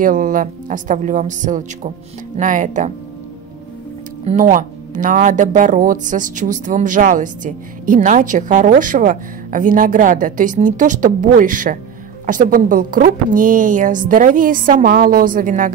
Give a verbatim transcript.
делала, оставлю вам ссылочку на это. Но надо бороться с чувством жалости. Иначе хорошего винограда, то есть не то, что больше, а чтобы он был крупнее, здоровее сама лоза винограда.